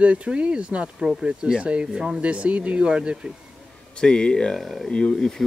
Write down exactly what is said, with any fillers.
The tree is not appropriate to yeah, say yeah, from the yeah, seed yeah. you are the tree. See, uh, you if you